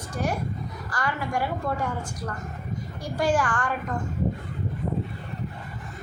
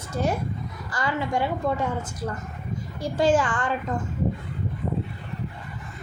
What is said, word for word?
First ஆறின பிறகு போட்டு அரைச்சிக்கலாம். இப்போ இதை ஆறட்டும்.